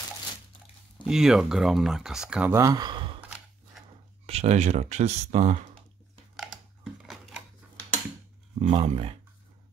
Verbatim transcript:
I ogromna kaskada. Przeźroczysta. Mamy